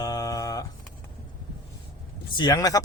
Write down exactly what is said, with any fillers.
เสียงนะครับ